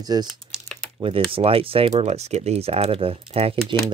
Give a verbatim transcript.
with his lightsaber. Let's get these out of the packaging.